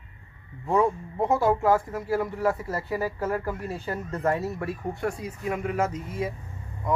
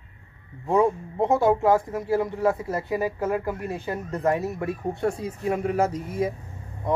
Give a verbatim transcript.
बहुत out class किस्म की अल्हम्दुलिल्लाह से कलेक्शन है। कलर कम्बिनेशन, डिज़ाइनिंग बड़ी खूबसूरत सी इसकी अल्हम्दुलिल्लाह दी गई है।